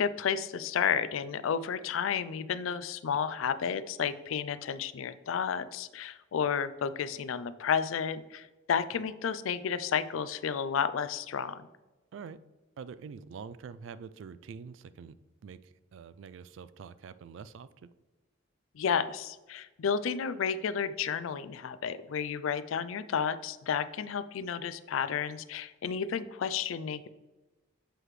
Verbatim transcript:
good place to start. And over time, even those small habits like paying attention to your thoughts or focusing on the present, that can make those negative cycles feel a lot less strong. All right. Are there any long term habits or routines that can make uh, negative self talk happen less often? Yes, building a regular journaling habit where you write down your thoughts, that can help you notice patterns and even question negative